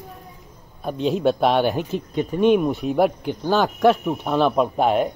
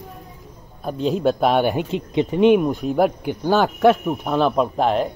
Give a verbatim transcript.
अब यही बता रहे हैं कि कितनी मुसीबत, कितना कष्ट उठाना पड़ता है